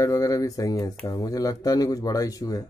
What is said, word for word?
वगैरह भी सही है इसका, मुझे लगता नहीं कुछ बड़ा इशू है।